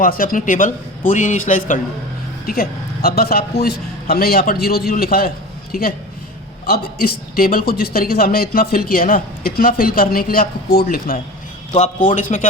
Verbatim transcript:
वहाँ से अपनी टेबल पूरी इनिशियलाइज़ कर ली, ठीक है। अब बस आपको इस हमने यहाँ पर जीरो जीरो लिखा है, ठीक है। अब इस टेबल को जिस तरीके से हमने इतना फिल किया है ना, इतना फिल करने के लिए आपको कोड लिखना है। तो आप कोड इसमें क्या